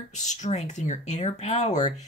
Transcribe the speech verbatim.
strength and your inner power